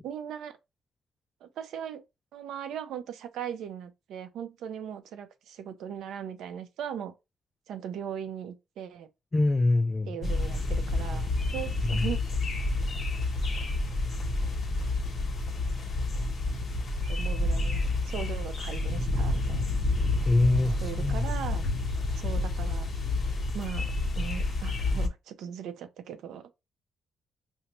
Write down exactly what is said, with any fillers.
みんな、私はの周りは本当社会人になって、本当にもう辛くて仕事にならんみたいな人はもう、ちゃんと病院に行って、うんうんうんっていう風にやってるから、で、思うぐらい症状が改善したみたいな人いるから、そうだから、まあ、ね、あのちょっとずれちゃったけど、